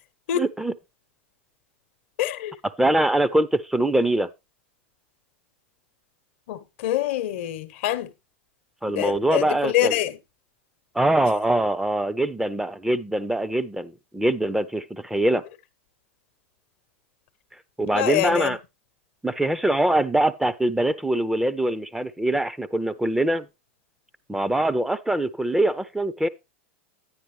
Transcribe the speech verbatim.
اصل انا انا كنت في فنون جميله، اوكي، حلو. ده فالموضوع ده دي بقى كلية كان. رايقة. اه اه اه جدا بقى، جدا بقى، جدا جدا بقى، انت مش متخيله. لا وبعدين بقى يعني. ما ما فيهاش العقد بقى بتاعت البنات والولاد والمش عارف ايه، لا احنا كنا كلنا مع بعض، واصلا الكليه اصلا كانت